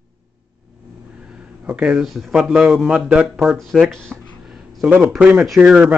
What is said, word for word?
Okay, this is Fudlow Mud Duck Part six. It's a little premature.